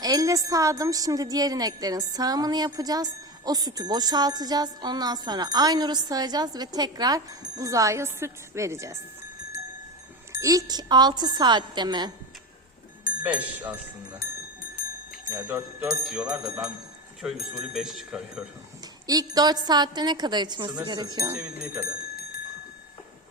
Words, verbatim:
Elle sağdım. Şimdi diğer ineklerin sağımını yapacağız. O sütü boşaltacağız. Ondan sonra Aynur'u sağacağız ve tekrar buzağıya süt vereceğiz. İlk altı saatte mi? beş aslında. Yani dört, dört diyorlar da ben köy usulü beş çıkarıyorum. İlk dört saatte ne kadar içmesi Sınırsız, gerekiyor? Sınırsız, içebildiği kadar.